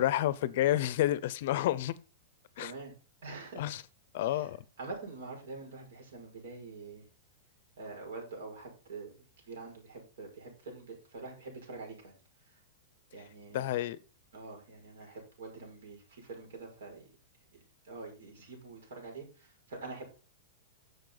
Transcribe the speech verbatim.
رايحة وفي الجاية بينادي باسمهم. كمان. اه عامة المعروف دايما الواحد بيحس لما بيلاقي آه، والده أو حد كبير عنده بيحب بيحب فيلم بت- فالواحد بيحب يتفرج عليه كمان يعني. ده هي. اه يعني أنا أحب والدي لما بي في فيلم كده ف اه يسيبه ويتفرج عليه فأنا أحب.